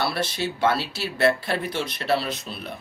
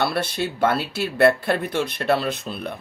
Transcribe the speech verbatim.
আমরা সেই বাণীটির ব্যাখ্যার ভিতর সেটা আমরা শুনলাম।